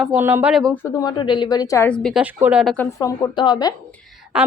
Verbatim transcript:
Phone number এবং শুধুমাত্র delivery charge বিকাশ করে এটা কনফার্ম করতে হবে।